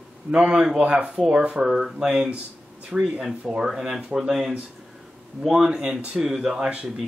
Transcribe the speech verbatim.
normally we'll have four for lanes three and four, and then for lanes one and two, there'll actually be